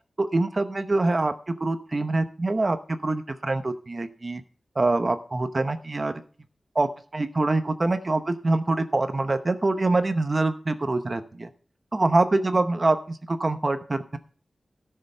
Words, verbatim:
तो इन सब में जो है आपकी अप्रोच सेम रहती है या आपकी अप्रोच डिफरेंट होती है कि अ, आपको होता है ना कि यार कि ऑफ़िस में एक थोड़ा एक होता है ना कि ऑब्वियसली हम थोड़े फॉर्मल रहते हैं, थोड़ी हमारी रिज़र्व सी अप्रोच रहती है। तो वहाँ पे जब आप आप किसी को कम्फर्ट करते हो